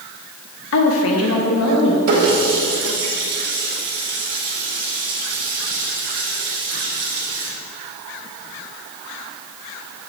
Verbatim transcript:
I'm afraid you're not alone.